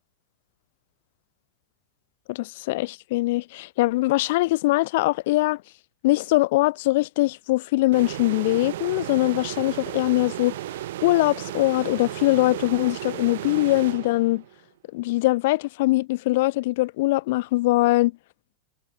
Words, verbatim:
Oh, das ist ja echt wenig. Ja, w wahrscheinlich ist Malta auch eher nicht so 'n Ort so richtig, wo viele Menschen leben, sondern wahrscheinlich auch eher mehr so Urlaubsort oder viele Leute holen sich dort Immobilien, die dann die dann weitervermieten für Leute, die dort Urlaub machen wollen.